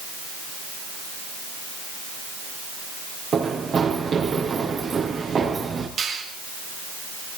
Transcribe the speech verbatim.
(no speech)